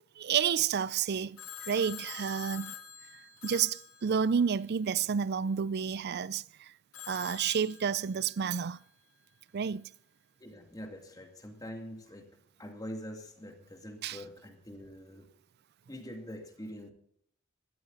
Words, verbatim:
any stuff, say, right? Uh, just learning every lesson along the way has uh, shaped us in this manner, right? Yeah, yeah, that's right. Sometimes like advices that doesn't work until we get the experience.